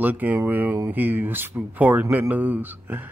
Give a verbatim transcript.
looking when he was reporting the news.